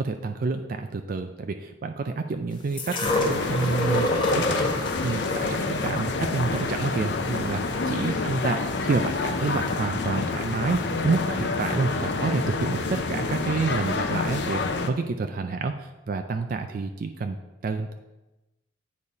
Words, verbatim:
có thể tăng khối lượng tạ từ từ, tại vì bạn có thể áp dụng những cái nguyên tắc tạ một cách là chẳng kìa, là chỉ tạ khi mà bạn cảm thấy bạn hoàn toàn thoải mái cái mức hiện tại luôn, bạn có thể thực hiện tất cả các cái lần lặp lại với cái kỹ thuật hoàn hảo. Và tăng tạ thì chỉ cần tăng